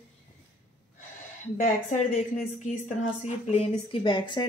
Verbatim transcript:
back side देख लें इसकी, इस तरह से ये प्लेन इसकी बैक साइड